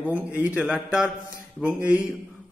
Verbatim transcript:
এবং এই ট্রেলারটার এবং এই